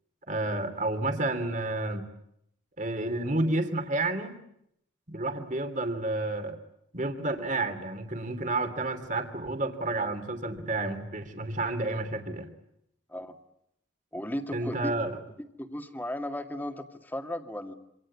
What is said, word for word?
آه، او مثلا آه، المود يسمح يعني، الواحد بيفضل آه، بيفضل قاعد يعني. ممكن ممكن اقعد ثمان ساعات في الاوضه اتفرج على المسلسل بتاعي، مفيش مفيش عندي اي مشاكل يعني. اه وليه طقوس انت ليه ليه طقوس معينة بقى كده وانت بتتفرج ولا؟